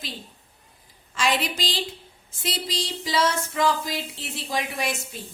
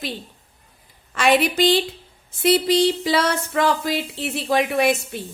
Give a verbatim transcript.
P. I repeat, C P plus profit is equal to S P.